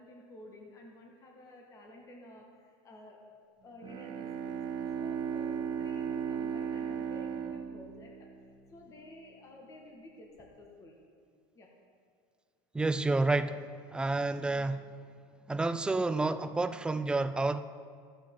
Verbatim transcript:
in coding and one have a talent in uh, uh, uh, U N S. So uh, three will combine and then they do a project. So they uh, they will be get successful. Yeah. Yes, you're right. And uh, and also, not apart from your our